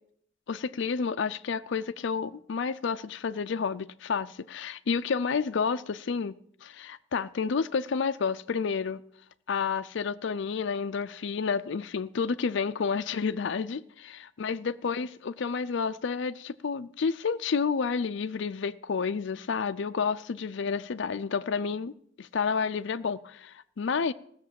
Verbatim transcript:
O ciclismo, acho que é a coisa que eu mais gosto de fazer de hobby, tipo, fácil. E o que eu mais gosto, assim, tá, tem duas coisas que eu mais gosto. Primeiro, a serotonina, a endorfina, enfim, tudo que vem com a atividade. Mas depois, o que eu mais gosto é de, tipo, de sentir o ar livre, ver coisas, sabe? Eu gosto de ver a cidade. Então, pra mim, estar ao ar livre é bom.